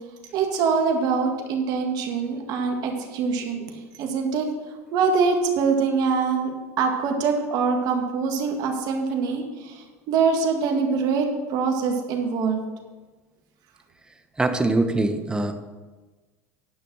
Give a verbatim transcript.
It's all about intention and execution, isn't it? Whether it's building an aqueduct or composing a symphony, there's a deliberate process involved. Absolutely. Uh,